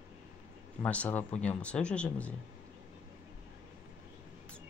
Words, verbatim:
Mas ça va punya museu je me dis.